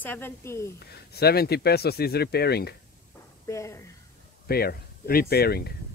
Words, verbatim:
seventy. seventy pesos is repairing. Pair. Pair. Yes. Repairing.